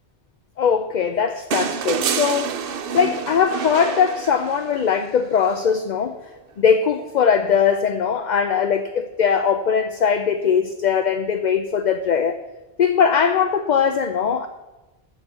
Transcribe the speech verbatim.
Okay, that's that's good. So, like I have heard that someone will like the process, no? They cook for others and no, and uh, like if their opponent side they taste it and they wait for the dry thing. But I'm not the person, no.